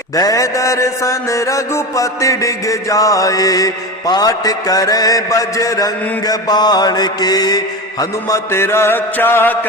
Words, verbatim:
दे दर्शन रघुपति डिग जाए, पाठ करे बजरंग बाण के, हनुमत रक्षा